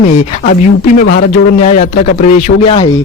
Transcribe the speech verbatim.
में अब यूपी में भारत जोड़ो न्याय यात्रा का प्रवेश हो गया है।